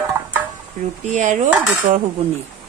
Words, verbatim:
ৰুটি আৰু বুটৰ ঘুগুনি।